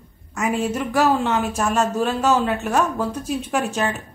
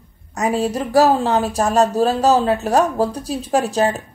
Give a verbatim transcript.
ఆయన ఎదురుగ్గా ఉన్న ఆమె చాలా దూరంగా ఉన్నట్లుగా గొంతు చించుకరిచాడు.